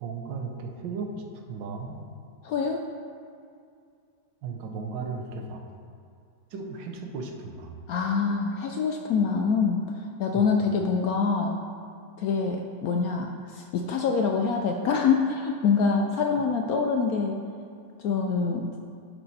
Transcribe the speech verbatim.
뭔가 이렇게 해주고 싶은 마음? 소유? 아니, 그러니까 뭔가를 이렇게 막 해주, 해주고 싶은 마음. 아, 해주고 싶은 마음. 야, 너는 어, 되게 뭔가 되게 뭐냐, 이타적이라고 해야 될까? 뭔가 사람하면 떠오르는 게 좀